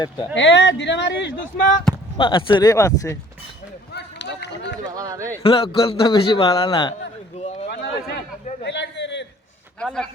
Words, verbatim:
একটা এ ধীরে মারিস দুসমা আছে রে আছে লক্কর তো বেশি ভালো না